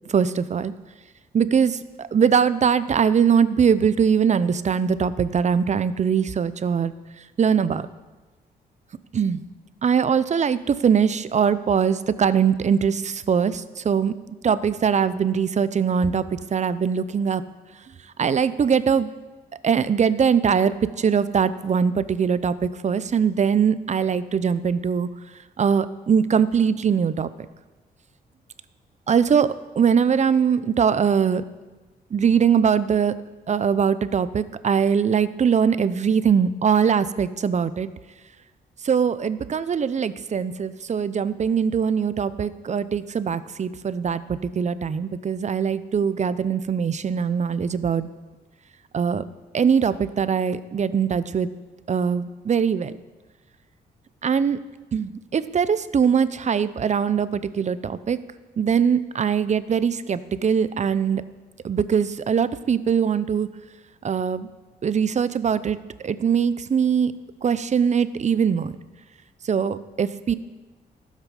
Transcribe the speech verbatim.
first of all, because without that, I will not be able to even understand the topic that I'm trying to research or learn about. I also like to finish or pause the current interests first. So, topics that I've been researching on, topics that I've been looking up, I like to get a eh, get the entire picture of that one particular topic first, and then I like to jump into a n- completely new topic. Also, whenever I'm ta- uh, reading about the uh, about a topic, I like to learn everything, all aspects about it. So it becomes a little extensive. So jumping into a new topic uh, takes a backseat for that particular time because I like to gather information and knowledge about uh, any topic that I get in touch with uh, very well. And if there is too much hype around a particular topic, then I get very skeptical, and because a lot of people want to uh, research about it, it makes me question it even more. So if people